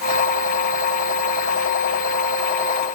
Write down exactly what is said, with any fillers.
(no speech)